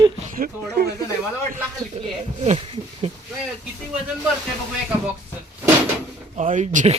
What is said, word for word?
थोडं वजन आहे, मला वाटलं हलकी आहे. किती वजन भरते बघू एका बॉक्सचं.